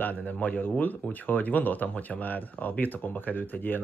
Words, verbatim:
pláne nem magyarul, úgyhogy gondoltam, hogyha már a birtokomba került egy ilyen